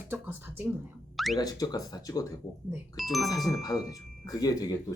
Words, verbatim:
직접 가서 다 찍나요? 내가 직접 가서 다 찍어도 되고 네. 그쪽에 맞아요. 사진을 봐도 되죠. 그게 되게 또